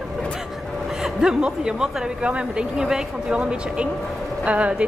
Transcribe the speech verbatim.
De motten, je mot, daar heb ik wel mijn bedenkingen bij. Ik vond die wel een beetje eng. Uh,